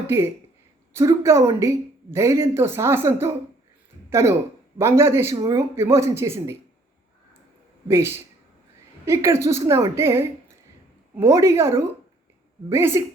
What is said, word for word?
చురుగ్గా ఉండి ధైర్యంతో సాహసంతో తను బంగ్లాదేశ్ విమోచన చేసింది. బేష్. ఇక్కడ చూసుకున్నామంటే మోడీ గారు బేసిక్